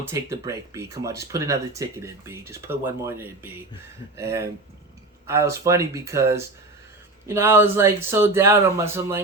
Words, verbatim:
take the break, B. Come on, just put another ticket in, B. Just put one more in it, B. And I was funny because, you know, I was like so down on myself. I'm like,